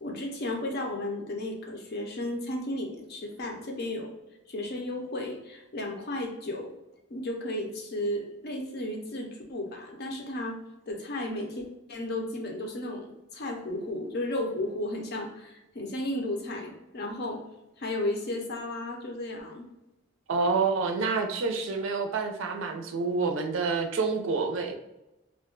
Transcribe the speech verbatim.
我之前会在我们的那个学生餐厅里面吃饭，这边有学生优惠，两块九你就可以吃类似于自助吧，但是它的菜每天都基本都是那种菜糊糊，就是肉糊糊，很像很像印度菜，然后还有一些沙拉，就这样。哦，那确实没有办法满足我们的中国胃。